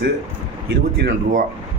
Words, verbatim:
இருபத்தி ரெண்டு ரூபா.